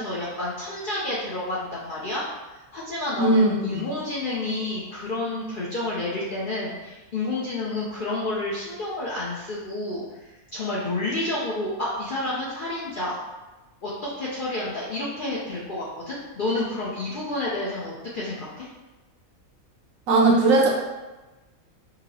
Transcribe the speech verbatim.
약간 천작에 들어간단 말이야. 하지만 나는 음. 인공지능이 그런 결정을 내릴 때는 인공지능은 그런 거를 신경을 안 쓰고 정말 논리적으로 아, 이 사람은 살인자 어떻게 처리한다 이렇게 될 것 같거든? 너는 그럼 이 부분에 대해서는 어떻게 생각해? 나는 그래서